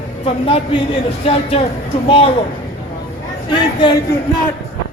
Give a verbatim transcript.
from not being in a shelter tomorrow. If they do not